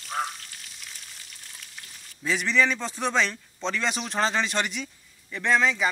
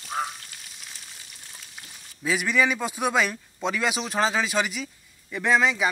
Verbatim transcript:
भेज बिरियानी प्रस्तुत परिवा सब छणाछणी सरी एवं आम